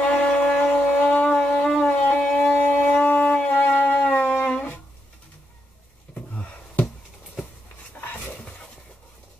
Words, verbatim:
(no speech)